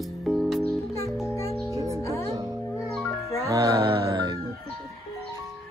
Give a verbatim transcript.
It's a frog.